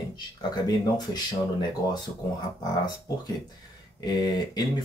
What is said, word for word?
Acabei não fechando o negócio com o rapaz, por quê? É, ele me